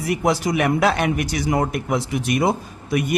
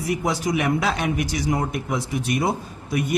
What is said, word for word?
Is equals to lambda and which is not equals to zero. तो ये